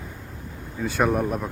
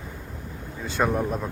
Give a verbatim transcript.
ইনশাআল্লাহ আল্লাহ